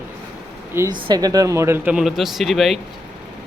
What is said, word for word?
এই সাইকেলটার মডেলটা মূলত সিটি বাইক।